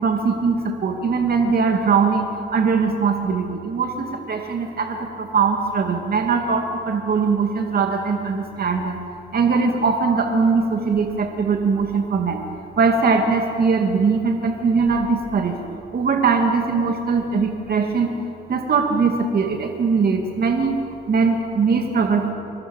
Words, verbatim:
from seeking support, even when they are drowning under responsibility. Emotional suppression is another profound struggle. Men are taught to control emotions rather than understand them. Anger is often the only socially acceptable emotion for men, while sadness, fear, grief, and confusion are discouraged. Over time, this emotional repression does not disappear, it accumulates. Many men may struggle